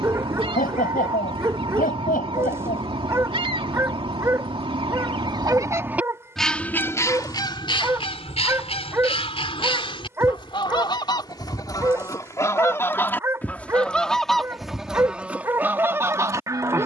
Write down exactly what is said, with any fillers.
(no speech)